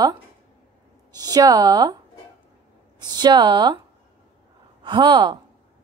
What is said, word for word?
श श ह